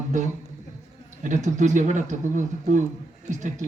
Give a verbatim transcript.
এটা তো তৈরি হবে না, তোকে কিস্তা